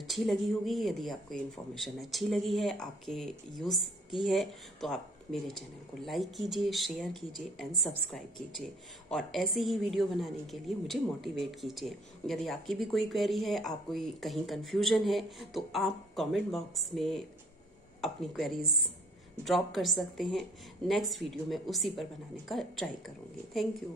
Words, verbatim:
अच्छी लगी होगी। यदि आपको इन्फॉर्मेशन अच्छी लगी है, आपके यूज़ की है, तो आप मेरे चैनल को लाइक कीजिए, शेयर कीजिए एंड सब्सक्राइब कीजिए और ऐसी ही वीडियो बनाने के लिए मुझे मोटिवेट कीजिए। यदि आपकी भी कोई क्वेरी है, आप कोई कहीं कंफ्यूजन है, तो आप कमेंट बॉक्स में अपनी क्वेरीज ड्रॉप कर सकते हैं। नेक्स्ट वीडियो में उसी पर बनाने का ट्राई करूँगी। Thank you.